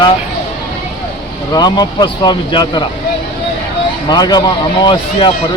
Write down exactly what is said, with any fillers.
రామప్ప స్వామి జాతర మాఘ అమావాస్య పర్వ